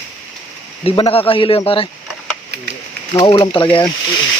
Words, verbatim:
Di ba nakakahilo yan pare? Hindi. Nakaulam talaga yan?